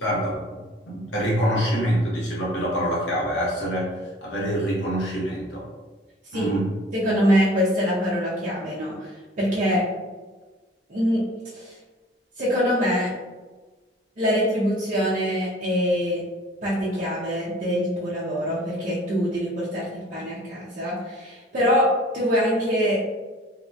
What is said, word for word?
Guarda, riconoscimento dici proprio la parola chiave, essere avere il riconoscimento. Sì, Mh. secondo me questa è la parola chiave, no, perché, mhmm, secondo me la retribuzione è parte chiave del tuo lavoro, perché tu devi portarti il pane a casa, però tu vuoi anche